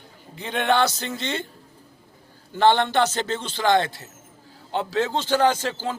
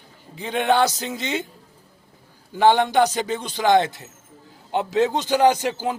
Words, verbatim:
गिरिराज सिंह जी नालंदा से बेगूसराय आए थे और बेगूसराय से कौन